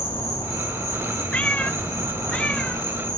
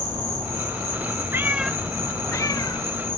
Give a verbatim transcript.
(no speech)